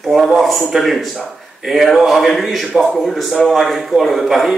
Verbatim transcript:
pour l'avoir soutenue, ça. Et alors, avec lui, j'ai parcouru le salon agricole de Paris.